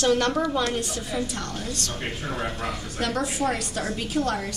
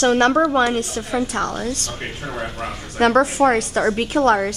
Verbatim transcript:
So number one is the frontalis. Okay, turn around for a second. Number four is the orbicularis.